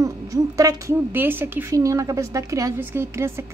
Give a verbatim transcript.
de um trequinho desse aqui fininho na cabeça da criança. Às vezes que a criança